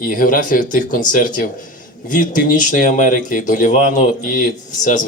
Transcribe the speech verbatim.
і географію тих концертів від Північної Америки до Лівану і вся